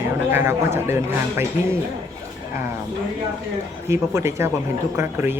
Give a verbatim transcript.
แล้วนะคะเราก็จะเดินทางไปที่ที่พระพุทธเจ้าบำเพ็ญทุกขกิริยา